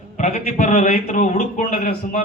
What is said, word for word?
ಪ್ರಗತಿಪರ ರೈತರು ಹುಡುಕೊಂಡ್ರೆ ಸುಮಾರು